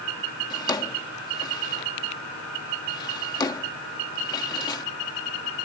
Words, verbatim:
(no speech)